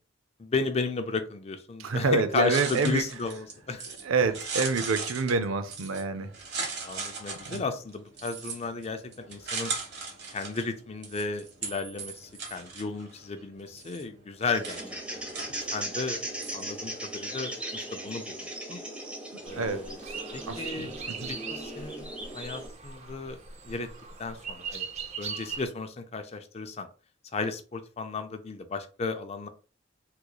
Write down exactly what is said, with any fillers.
Beni benimle bırakın diyorsun. Evet, ya, benim Karşımda en büyük birisi de olmasın. evet, en büyük rakibim benim aslında yani. Anladım. Ya, güzel aslında bu tarz durumlarda gerçekten insanın kendi ritminde ilerlemesi, kendi yolunu çizebilmesi güzel gerçekten. Sen de anladığım kadarıyla işte bunu bulmuşsun. Evet. Eee, peki, Hı hı. fitness senin hayatında yer ettikten sonra, hani, öncesiyle sonrasını karşılaştırırsan sadece sportif anlamda değil de başka alanla